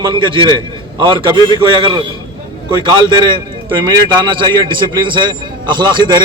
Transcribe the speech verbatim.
बन के जी रहे, और कभी भी कोई अगर कोई कॉल दे रहे तो इमीडिएट आना चाहिए, डिसिप्लिन से, अखलाकी